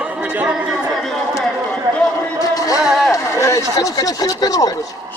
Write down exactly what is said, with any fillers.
Чекай, чекай, чекай, чекай, чекай.